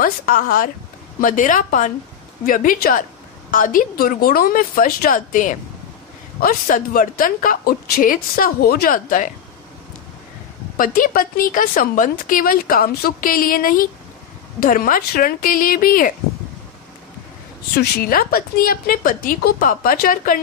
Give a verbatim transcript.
मांस आहार, मदिरापान, व्यभिचार आदि दुर्गुणों में फंस जाते हैं और सद्वर्तन का उच्छेद सा हो जाता है। पति पत्नी का संबंध केवल काम सुख के लिए नहीं, धर्माचरण के लिए भी है। सुशीला पत्नी अपने पति को पापाचार करने